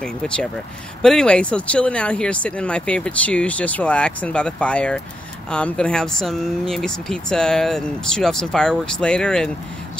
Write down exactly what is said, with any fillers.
whichever. But anyway, so chilling out here, sitting in my favorite shoes, just relaxing by the fire. I'm gonna have some, maybe some pizza and shoot off some fireworks later, and